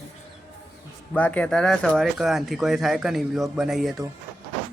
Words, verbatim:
બા કહેતા હતા સવારે આનાથી કોઈ થાય કે નહીં વ્લોગ બનાવીએ તો